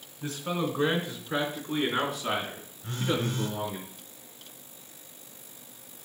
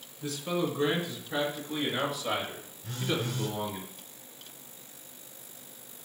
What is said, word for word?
This fellow Grant is practically an outsider. He doesn't belong in